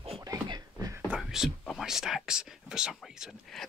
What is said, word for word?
hoarding. Those are my stacks, and for some reason